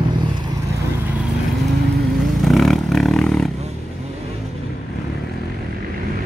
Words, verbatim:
(no speech)